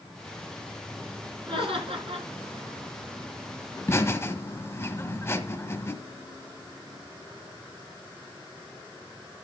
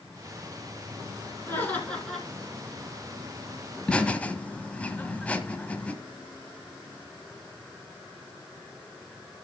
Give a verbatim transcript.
(no speech)